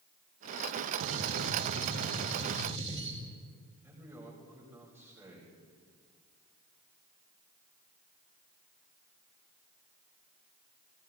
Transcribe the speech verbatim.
Henriot could not say.